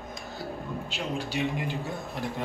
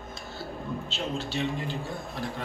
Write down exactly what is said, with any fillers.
Coba dijalannya juga ada